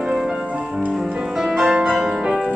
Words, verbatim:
(no speech)